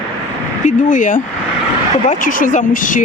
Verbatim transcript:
Піду я, побачу, що за мужчина.